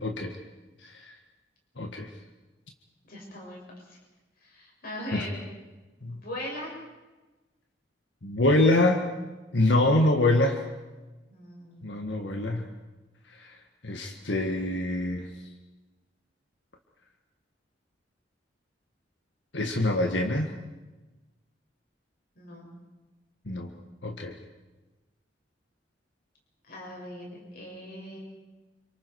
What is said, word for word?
Ok, ok. Ya está muy fácil. A ver, vuela. ¿Vuela? No, no vuela. Mm, No, no vuela. Este, ¿es una ballena? no. No, ok. A ver, eh,